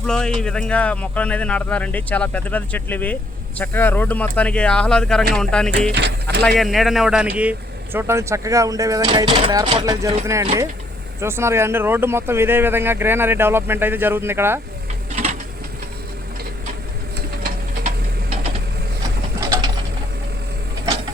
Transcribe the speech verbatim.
లో ఈ విధంగా మొక్కలు అనేది నాటుతున్నారండి. చాలా పెద్ద పెద్ద చెట్లు ఇవి. చక్కగా రోడ్డు మొత్తానికి ఆహ్లాదకరంగా ఉండడానికి, అట్లాగే నీడనివ్వడానికి, చూడటానికి చక్కగా ఉండే విధంగా అయితే ఇక్కడ ఏర్పాట్లు అయితే జరుగుతున్నాయండి. చూస్తున్నారు కదండి, రోడ్డు మొత్తం ఇదే విధంగా గ్రీనరీ డెవలప్మెంట్ అయితే జరుగుతుంది ఇక్కడ.